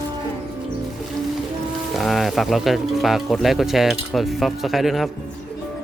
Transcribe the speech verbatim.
ฝากเราก็ฝากกดไลค์กดแชร์กดซับสไครบ์ด้วยนะครับ